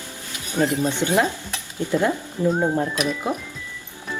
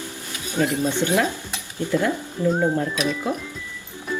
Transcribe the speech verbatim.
ನೋಡಿ ಮೊಸರನ್ನ ಈ ಥರ ನುಣ್ಣಗೆ ಮಾಡ್ಕೋಬೇಕು.